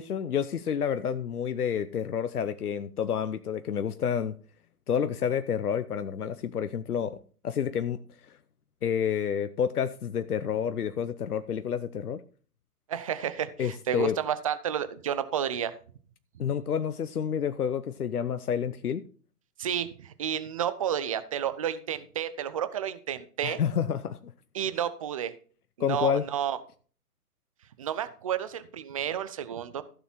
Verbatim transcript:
Yo sí soy, la verdad, muy de terror, o sea, de que en todo ámbito, de que me gustan todo lo que sea de terror y paranormal, así, por ejemplo, así de que mm, eh, podcasts de terror, videojuegos de terror, películas de terror. Te gustan Este, bastante, los- yo no podría. ¿No conoces un videojuego que se llama Silent Hill? Sí, y no podría, te lo, lo intenté, te lo juro que lo intenté y no pude. ¿Con No, cuál? no, no me acuerdo si el primero o el segundo.